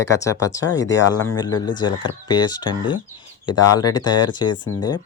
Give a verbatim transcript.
కచ్చాపచ్చ ఇది అల్లం వెల్లుల్లి జీలకర్ర పేస్ట్ అండి. ఇది ఆల్రెడీ తయారు చేసిందే